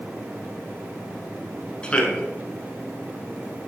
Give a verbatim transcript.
Clear.